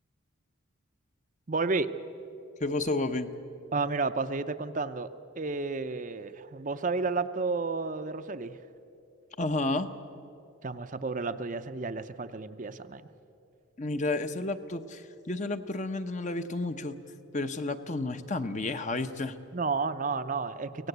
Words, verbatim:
Volví. ¿Qué pasó, papi? Ah, mira, para seguirte contando. Eh, ¿vos sabéis la laptop de Roseli? Ajá. Chamo, esa pobre laptop ya, se- ya le hace falta limpieza, man. Mira, esa laptop, yo esa laptop realmente no la he visto mucho, pero esa laptop no es tan vieja, ¿viste? No, no, no. Es que